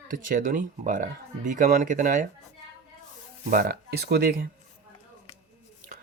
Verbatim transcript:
तो छः दूनी बारह। बी का मान कितना आया बारह। इसको देखें